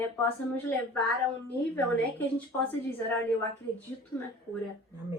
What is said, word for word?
possa nos levar a um nível, né, que a gente possa dizer, olha, eu acredito na cura. Amém.